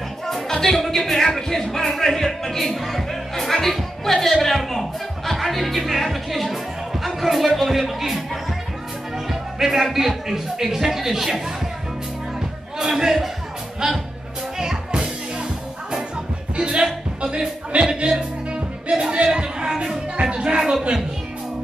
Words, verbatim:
I think I'm gonna get me an application while I'm right here, McGee. I, I need, where's David Alamo? I, I need to get me an application. I'm gonna work over here, McGee. Maybe I can be an ex executive chef. You know what I'm saying? Huh? Either that, or maybe, maybe David, maybe David can hire me at the drive-up window.